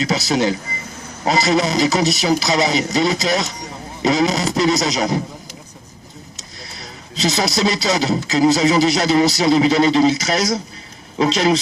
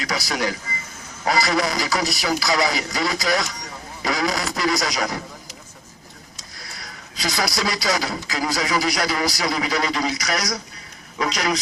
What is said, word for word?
du personnel, entraînant des conditions de travail délétères et le non-respect des agents. Ce sont ces méthodes que nous avions déjà dénoncées en début d'année deux mille treize, auxquelles nous